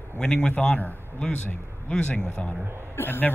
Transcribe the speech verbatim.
winning with honor, losing, losing with honor, and never